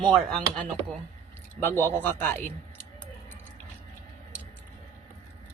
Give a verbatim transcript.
more ang ano ko bago ako kakain.